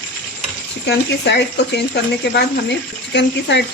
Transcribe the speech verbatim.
chicken की side को change करने के बाद हमें चिकन की साइड